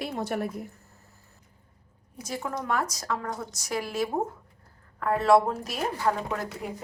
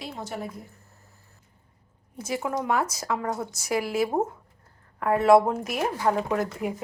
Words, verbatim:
সত্যিই মজা লাগে। যে কোনো মাছ আমরা হচ্ছে লেবু আর লবণ দিয়ে ভালো করে ধুয়ে